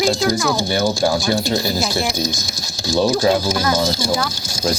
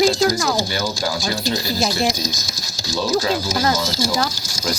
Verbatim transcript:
A drizzled male bounty hunter in his fifties, low gravity monotone.